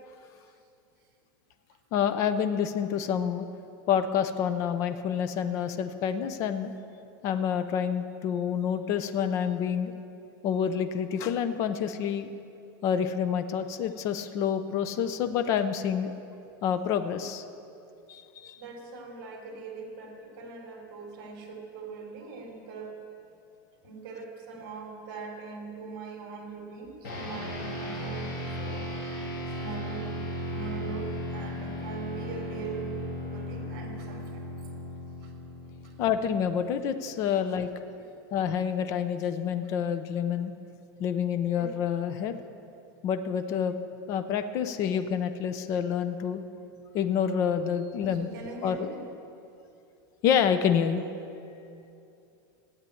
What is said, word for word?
Uh, I've been listening to some podcast on uh, mindfulness and uh, self kindness, and I'm uh, trying to notice when I'm being overly critical and consciously uh, reframe my thoughts. It's a slow process, uh, but I'm seeing uh, progress. That sound like a really practical and approach. I should probably incorporate incorporate some of that into my own routine. Small monologue, monologue and can be a real cutting and sometimes. Uh, tell me about it. It's uh, like uh, having a tiny judgment uh, gleaming living in your uh, head, but with uh, uh, practice, you can at least uh, learn to ignore uh, the gleam. Can you hear Or me? yeah, I can hear you.